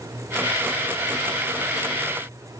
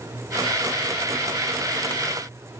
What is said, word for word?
(no speech)